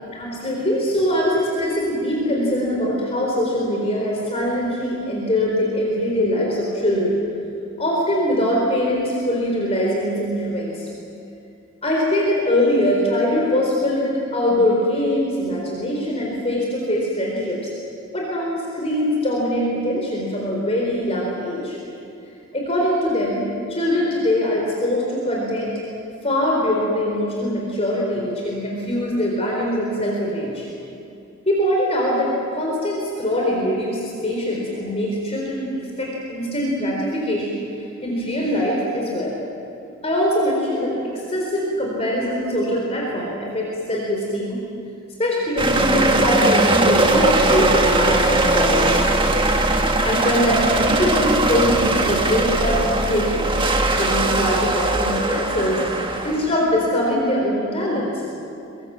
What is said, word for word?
Absolutely. So I was expressing deep concern about how social media has silently entered the everyday lives of children, often without parents fully realizing its influence. I feel that earlier, childhood was filled with outdoor games, imagination, and face to face friendships, but now screens dominate attention from a very young age. According to them, children today are exposed to content far beyond their emotional maturity, which can confuse their values and self image. He pointed out that constant scrolling reduces patience and makes children expect instant gratification in real life as well. I also mentioned that excessive comparison on social platform affects self-esteem, especially when compared to and when individuals don't feel good or failure, they start to focus on themselves instead of discovering their own talents.